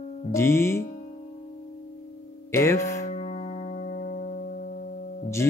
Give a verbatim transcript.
D F G